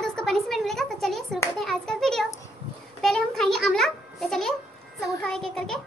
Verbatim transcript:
तो उसको पनिशमेंट मिलेगा। तो चलिए शुरू करते हैं आज का वीडियो। पहले हम खाएंगे आंवला। तो चलिए सब उठाओ एक एक करके।